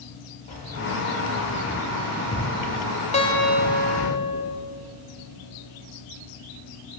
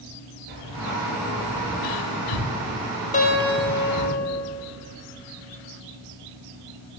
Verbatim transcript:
(no speech)